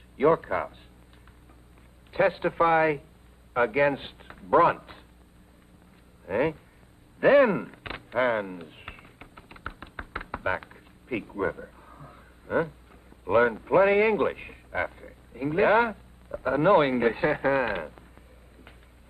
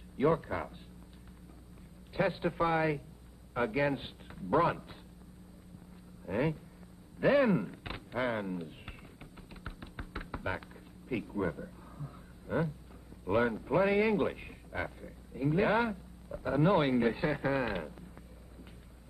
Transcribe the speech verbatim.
Your cows. Testify against Brunt. Eh? Then hands back Peak River. Huh? Learn plenty English after. English? Yeah? Uh, no English.